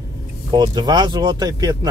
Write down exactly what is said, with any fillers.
po dwa złote piętnaście.